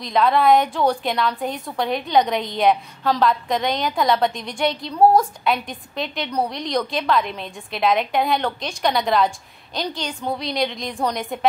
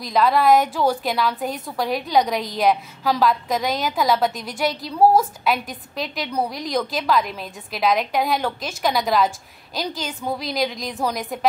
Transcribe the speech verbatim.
ला रहा है जो उसके नाम से ही सुपरहिट लग रही है। हम बात कर रहे हैं थलापति विजय की मोस्ट एंटिसिपेटेड मूवी लियो के बारे में, जिसके डायरेक्टर हैं लोकेश कनगराज। इनकी इस मूवी ने रिलीज होने से